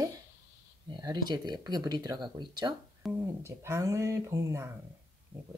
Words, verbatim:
네, 아르제도 예쁘게 물이 들어가고 있죠. 음, 이제 방울복랑이고요.